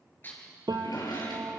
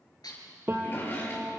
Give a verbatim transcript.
(no speech)